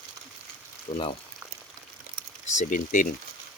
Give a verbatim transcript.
tunaw seventeen